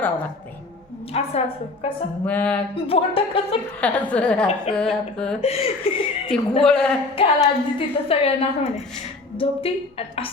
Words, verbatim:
करावं लागतंय असं असं कसं मग बोट कसं असं असं असं ती गोळ काल आजी तिथं सगळ्यांना असं म्हणे झोपती